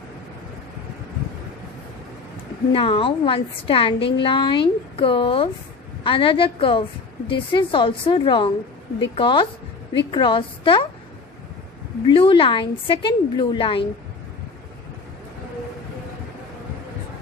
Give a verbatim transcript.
Now one standing line, curve, another curve. This is also wrong because we cross the blue line, second blue line.